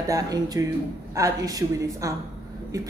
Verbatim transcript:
that into add issue with his arm. He